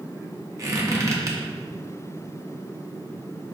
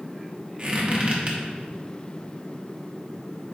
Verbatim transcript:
(no speech)